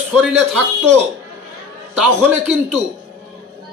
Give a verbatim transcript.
শরীরে থাকতো তাহলে কিন্তু